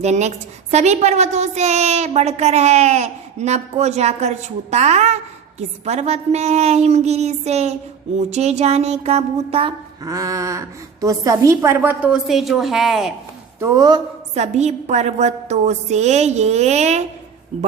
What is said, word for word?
Then next, सभी पर्वतों से बढ़कर है, नभ को जाकर छूता, किस पर्वत में है हिमगिरी से ऊंचे जाने का भूता। हाँ, तो सभी पर्वतों से जो है, तो सभी पर्वतों से ये